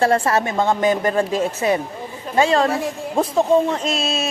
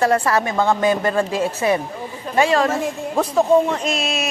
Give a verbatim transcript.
tala sa aming mga member ng D X N. Ngayon, gusto kong i